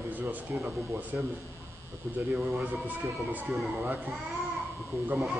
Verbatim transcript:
Viziwa sikio na Mungu aseme, akujalie wewe uweze kusikia kwa masikio neno lake, kuungama